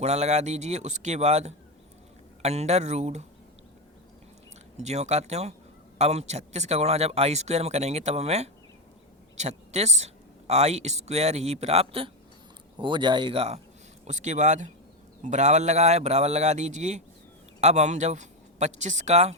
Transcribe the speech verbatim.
गुणा लगा दीजिए। उसके बाद अंडर रूट ज्यों का त्यों। अब हम छत्तीस का गुणा जब आई स्क्वायर में करेंगे तब हमें छत्तीस आई स्क्वायर ही प्राप्त हो जाएगा। उसके बाद बराबर लगा है, बराबर लगा दीजिए। अब हम जब पच्चीस का